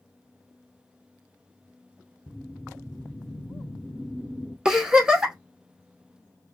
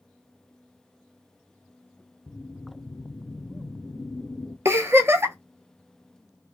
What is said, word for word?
(no speech)